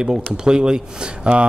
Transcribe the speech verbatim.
completely. Uh,